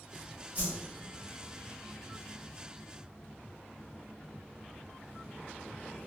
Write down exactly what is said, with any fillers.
(no speech)